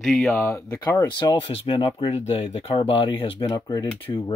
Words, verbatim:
The uh, the car itself has been upgraded. The, the car body has been upgraded to